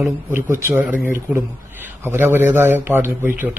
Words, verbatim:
ഒരു കൊച്ചു അടങ്ങിയ ഒരു കുടുംബം അവരവരേതായ പാടിന് പോയിക്കോട്ടെ.